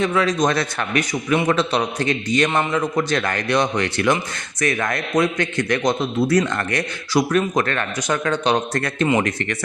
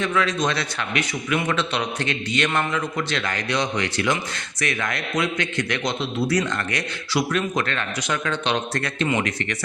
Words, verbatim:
ফেব্রুয়ারি দু হাজার ছাব্বিশ সুপ্রিম কোর্টের তরফ থেকে ডিএ মামলার উপর যে রায় দেওয়া হয়েছিল সেই রায়ের পরিপ্রেক্ষিতে গত দুদিন আগে সুপ্রিম কোর্টে রাজ্য সরকারের তরফ থেকে একটি মডিফিকেশন